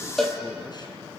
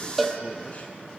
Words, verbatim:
(no speech)